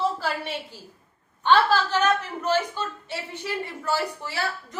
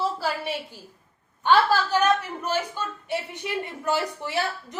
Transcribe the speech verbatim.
करने की। अब अगर आप एम्प्लॉइज को एफिशिएंट एम्प्लॉइज को या जो